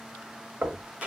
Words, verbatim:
(no speech)